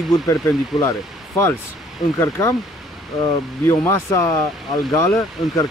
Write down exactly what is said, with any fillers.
Figuri perpendiculare. Fals. Încărcam uh, biomasa algală, încărcam